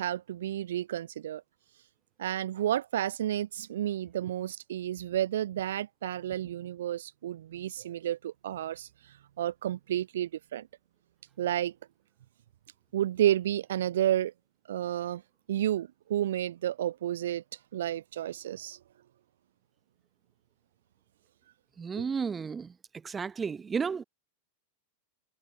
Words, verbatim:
have to be reconsidered. And what fascinates me the most is whether that parallel universe would be similar to ours or completely different. Like, would there be another uh, you who made the opposite life choices? Hmm, exactly. You know,